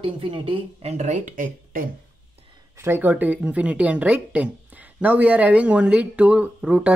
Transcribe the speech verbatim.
infinity and write ten. Strike out infinity and write ten. Now we are having only two root